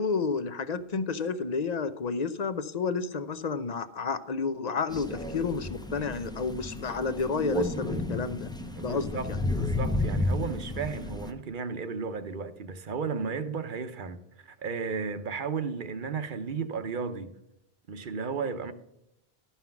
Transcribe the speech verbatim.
لحاجات انت شايف اللي هي كويسة، بس هو لسه مثلا ع- عقله عقله وتفكيره مش مقتنع او مش على دراية لسه بالكلام ده. ده قصدك بالظبط يعني؟ بالظبط، يعني هو مش فاهم هو ممكن يعمل ايه باللغة دلوقتي، بس هو لما يكبر هيفهم. أه بحاول ان انا اخليه يبقى رياضي، مش اللي هو يبقى